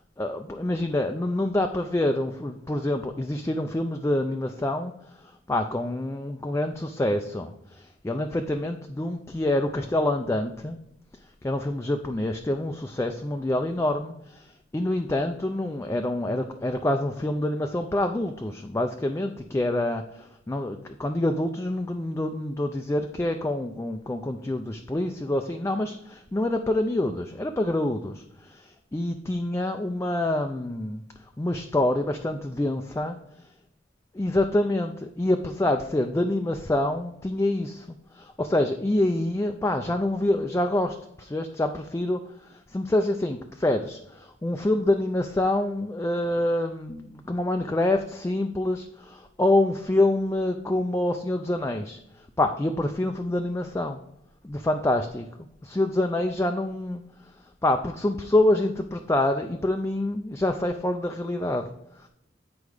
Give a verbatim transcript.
Uh, imagina, não, não dá para ver, um, por exemplo, existiram filmes de animação pá, com, com grande sucesso. Eu lembro perfeitamente de um que era O Castelo Andante, que era um filme japonês, que teve um sucesso mundial enorme. E, no entanto, não, era, um, era, era quase um filme de animação para adultos, basicamente, que era... Não, quando digo adultos, não, não, não estou a dizer que é com, com, com conteúdo explícito ou assim, não, mas não era para miúdos, era para graúdos. E tinha uma, uma história bastante densa, exatamente, e apesar de ser de animação, tinha isso. Ou seja, e aí, pá, já não vi, já gosto, percebeste? Já prefiro, se me dissesse assim, que preferes um filme de animação uh, como o Minecraft, simples, ou um filme como O Senhor dos Anéis. Pá, eu prefiro um filme de animação, de fantástico. O Senhor dos Anéis já não... Pá, porque são pessoas a interpretar e para mim já sai fora da realidade.